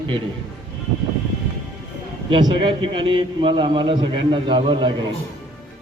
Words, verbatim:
खेडे या सगळ्या ठिकाणी तुम्हाला आम्हाला सगळ्यांना जावं लागेल।